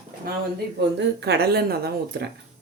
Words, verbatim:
நான் வந்து இப்போ வந்து கடலெண்ணெய் தான் ஊற்றுறேன்.